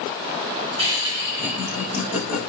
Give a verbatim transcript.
(no speech)